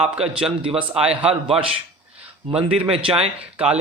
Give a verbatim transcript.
आपका जन्म दिवस आए हर वर्ष मंदिर में जाएं, काले